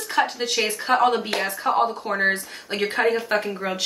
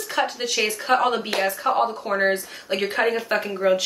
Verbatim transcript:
cut to the chase, cut all the B S, cut all the corners, like you're cutting a fucking grilled